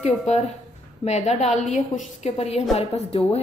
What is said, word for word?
के ऊपर मैदा डाल लिया खुश, के ऊपर ये हमारे पास डो है।